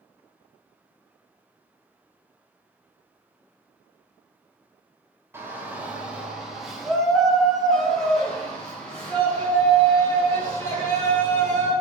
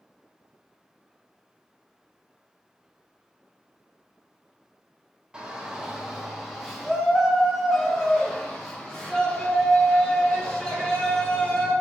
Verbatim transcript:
(no speech)